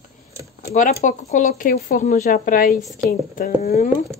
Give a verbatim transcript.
Agora há pouco eu coloquei o forno já pra ir esquentando.